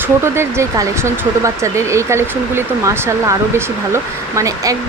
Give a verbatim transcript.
ছোটোদের যেই কালেকশন, ছোটো বাচ্চাদের এই কালেকশনগুলি তো মাশাআল্লাহ আরও বেশি ভালো, মানে এক